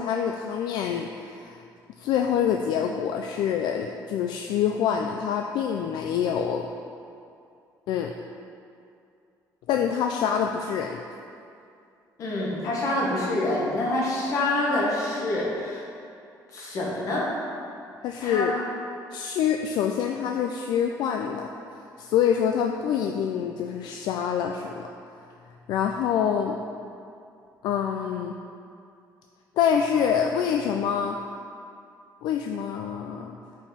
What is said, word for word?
它这个汤面最后这个结果是就是虚幻的，它并没有，嗯，但他杀的不是人。嗯，他杀的不是人，那他杀的是什么呢？他是虚，首先他是虚幻的，所以说他不一定就是杀了什么，然后，嗯，但是为什么？为什么